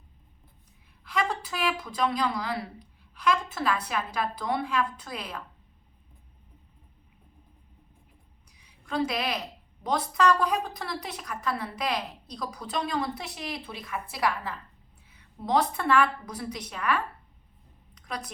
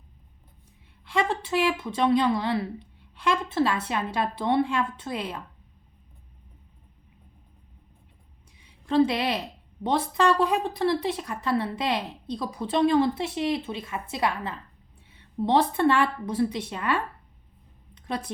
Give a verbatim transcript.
have to의 부정형은 have to not이 아니라 don't have to예요. 그런데 must하고 have to는 뜻이 같았는데 이거 부정형은 뜻이 둘이 같지가 않아. must not 무슨 뜻이야? 그렇지.